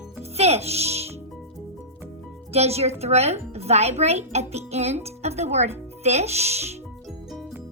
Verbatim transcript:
Fish. Does your throat vibrate at the end of the word fish?